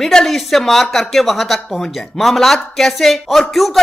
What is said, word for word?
Middle east से मार करके वहां तक पहुंच जाए। मामलात कैसे और क्यों